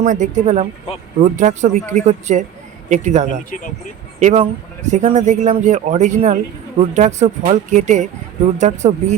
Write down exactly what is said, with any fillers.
সময় দেখতে পেলাম রুদ্রাক্ষ বিক্রি করছে একটি দাদা, এবং সেখানে দেখলাম যে অরিজিনাল রুদ্রাক্ষ ফল কেটে রুদ্রাক্ষ বীজ